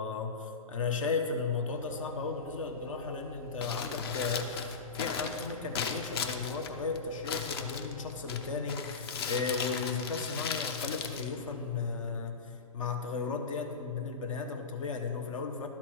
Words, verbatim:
اه انا شايف ان الموضوع ده صعب قوي بالنسبه للجراحه، لان انت عندك آه، في حاجات ممكن تعيش من وقت غير تشريحي ما بين شخص للتاني. آه، والذكاء الصناعي يختلف تكيفا آه، مع التغيرات ديت من البني ادم الطبيعي، لانه في الاول وفي الآخر